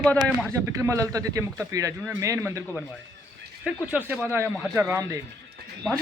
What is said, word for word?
बाद आया महाराजा विक्रमादित्य द्वितीय मुक्ता पीड़ा, जिन्होंने मेन मंदिर को बनवाया। फिर कुछ अरसे बाद आया महाराजा रामदेव।